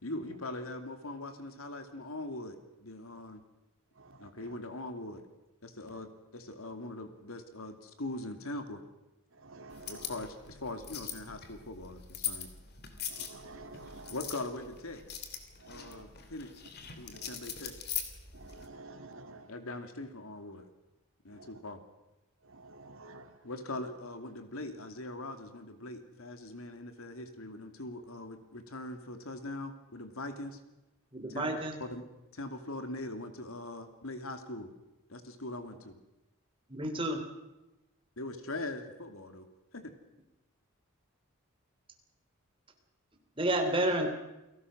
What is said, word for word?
You you probably have more fun watching his highlights from Onwood than um. Okay, he went to Onwood. That's the uh that's the uh one of the best uh schools in Tampa. As far as as far as you know, what I'm saying, high school football is concerned. What's called away to Tech? Uh, Phoenix, Tempe Tech. That's down the street from Onwood, and too far. What's called uh went to Blake. Isaiah Rogers went to Blake, fastest man in N F L history with them two uh return for a touchdown with the Vikings. With the Vikings. Tampa, Tampa, Florida native went to uh Blake High School. That's the school I went to. Me too. It was trash football though. They got better